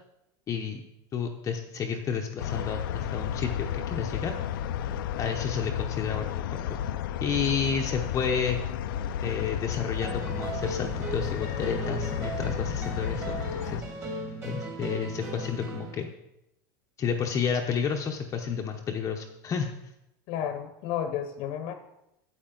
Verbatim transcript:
y tú des- seguirte desplazando hasta un sitio que quieres llegar, a eso se le consideraba como parkour. Y se fue eh, desarrollando como hacer saltitos y volteretas mientras vas haciendo eso. Entonces este, se fue haciendo como que, si de por sí ya era peligroso, se fue haciendo más peligroso. Claro, no, yo, yo me imagino.